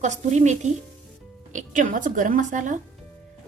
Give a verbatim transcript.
कस्तुरी मेथी, एक चम्मच गरम मसाला,